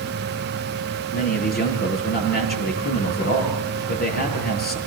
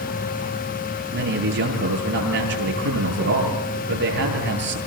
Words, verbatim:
Many of these young fellows were not naturally criminals at all, but they had to have some